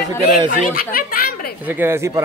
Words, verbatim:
Eso quiere decir, eso quiere decir para